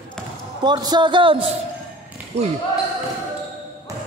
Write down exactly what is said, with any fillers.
forty seconds. Uy.